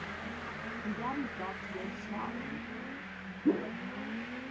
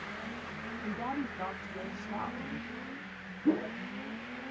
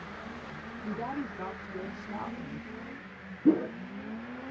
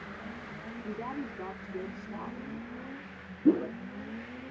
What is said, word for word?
And Daddy's got to go shopping.